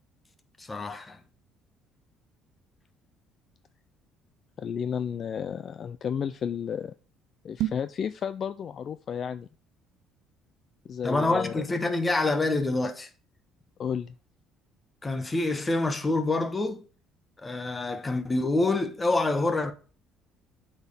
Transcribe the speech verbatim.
صح. خلينا ن- نكمل في الإفيهات. في إفيهات برضو معروفة يعني، طب انا زي اقول لك إفيه تاني جه على بالي دلوقتي. قولي. كان في إفيه مشهور برضو، آه كان بيقول اوعى يغرك